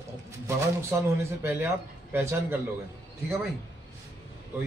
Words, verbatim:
बड़ा नुकसान होने से पहले आप पहचान कर लोगे, ठीक है भाई।